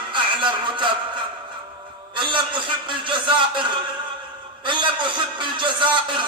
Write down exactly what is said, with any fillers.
أعلى الرتب. إن لم أحب الجزائر إن لم أحب الجزائر